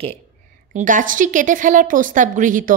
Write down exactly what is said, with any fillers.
গাছটি কেটে ফেলার প্রস্তাব গৃহীত